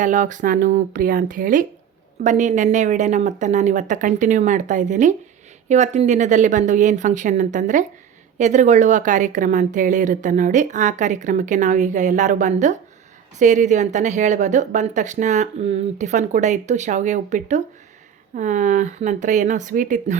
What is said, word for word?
Vlogs ನಾನು ಪ್ರಿಯಾ ಅಂಥೇಳಿ. ಬನ್ನಿ, ನೆನ್ನೆ ವಿಡಿಯೋನ ಮತ್ತು ನಾನು ಇವತ್ತು ಕಂಟಿನ್ಯೂ ಮಾಡ್ತಾಯಿದ್ದೀನಿ. ಇವತ್ತಿನ ದಿನದಲ್ಲಿ ಬಂದು ಏನು ಫಂಕ್ಷನ್ ಅಂತಂದರೆ ಎದುರುಗೊಳ್ಳುವ ಕಾರ್ಯಕ್ರಮ ಅಂಥೇಳಿ ಇರುತ್ತೆ ನೋಡಿ. ಆ ಕಾರ್ಯಕ್ರಮಕ್ಕೆ ನಾವೀಗ ಎಲ್ಲರೂ ಬಂದು ಸೇರಿದ್ದೀವಿ ಅಂತಲೇ ಹೇಳ್ಬೋದು. ಬಂದ ತಕ್ಷಣ ಟಿಫನ್ ಕೂಡ ಇತ್ತು, ಶಾವಿಗೆ ಉಪ್ಪಿಟ್ಟು, ನಂತರ ಏನೋ ಸ್ವೀಟ್ ಇತ್ತು